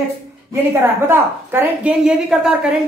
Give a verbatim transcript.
ये नहीं कर रहा है, बताओ। करंट गेन ये भी करता है और करंट